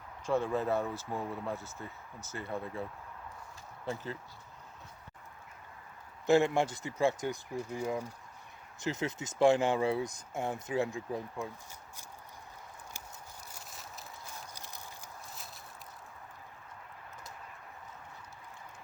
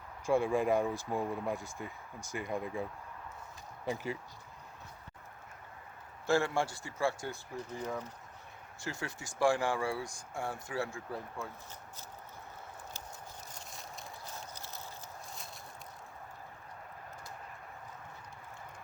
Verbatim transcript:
Try the red arrows more with the Majesty and see how they go. Thank you. Then at Majesty practice with the um, two fifty spine arrows and three hundred grain point.